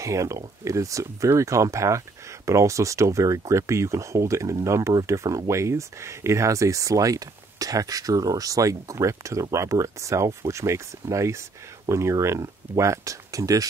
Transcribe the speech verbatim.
handle. It is very compact, but also still very grippy. You can hold it in a number of different ways. It has a slight textured or slight grip to the rubber itself, which makes it nice when you're in wet conditions.